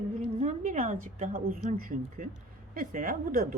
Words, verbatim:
Öbüründen birazcık daha uzun çünkü. Mesela bu da